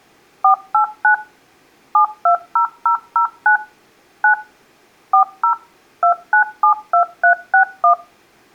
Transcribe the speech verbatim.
(no speech)